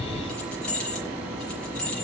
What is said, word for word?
(no speech)